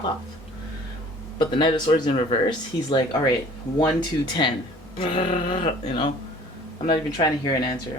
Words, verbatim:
off. But the Knight of Swords in reverse, he's like, all right, one, two, ten. You know? I'm not even trying to hear an answer.